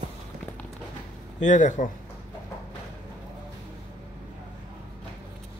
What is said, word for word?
ये देखो